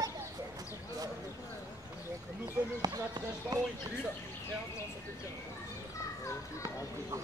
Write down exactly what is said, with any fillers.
Nous sommes